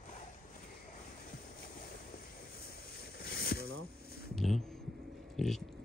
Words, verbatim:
Yeah. You just